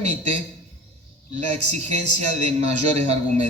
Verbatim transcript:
permite la exigencia de mayores argumentos.